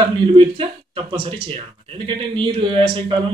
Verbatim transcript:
నీళ్ళు పెడితే తప్పనిసరి చేయాలన్నమాట. ఎందుకంటే నీరు వేసవికాలం